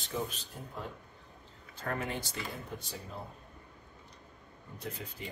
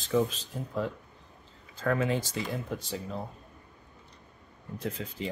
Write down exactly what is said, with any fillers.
Scope's input terminates the input signal into fifty